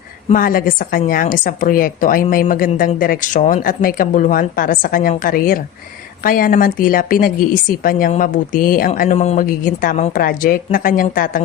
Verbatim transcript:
Mahalaga sa kanya ang isang proyekto ay may magandang direksyon at may kabuluhan para sa kanyang karir. Kaya naman tila pinag-iisipan niyang mabuti ang anumang magiging tamang project na kanyang tatang